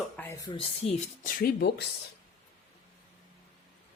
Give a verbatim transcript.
So I've received three books.